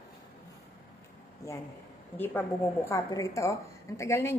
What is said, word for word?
Yan. Hindi pa bumubuka. Pero ito, oh, ang tagal na